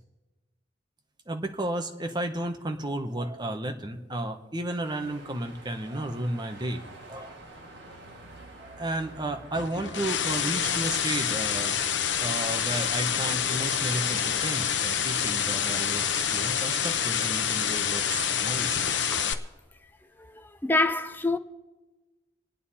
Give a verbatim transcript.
Uh, because if I don't control what I let in, uh, even a random comment can, you know, ruin my day. And uh, I want to uh, reach to a stage uh, uh, where I can emotionally forget things, uh, people that I was, you know, constructive and letting go what's nice. That's so